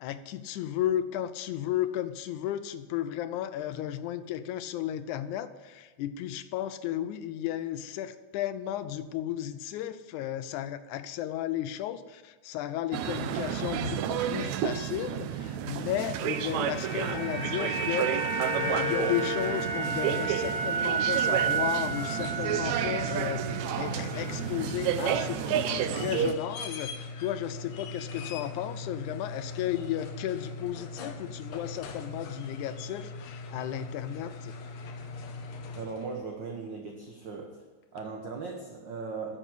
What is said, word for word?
à qui tu veux, quand tu veux, comme tu veux. Tu peux vraiment euh, rejoindre quelqu'un sur l'Internet. Et puis, je pense que oui, il y a certainement du positif. Euh, ça accélère les choses. Ça rend les communications plus faciles. Mais il faut à dire qu'il y a des choses qu'on devrait certainement pas savoir ou certainement pas être exposé à ce très jeune âge. Toi, je ne sais pas qu'est-ce que tu en penses vraiment. Est-ce qu'il n'y a que du positif ou tu vois certainement du négatif à l'Internet? Alors moi, je vois quand même du négatif à l'Internet. Euh,